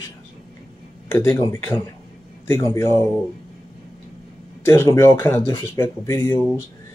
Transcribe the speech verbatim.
because they're gonna be coming. They're gonna be all. There's gonna be all kind of disrespectful videos.